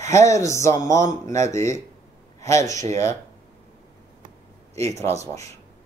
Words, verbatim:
Hər zaman nədir? Hər şeyə etiraz var.